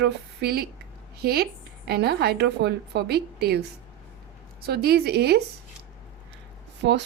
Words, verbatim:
hydrophilic head and a hydrophobic tails. So this is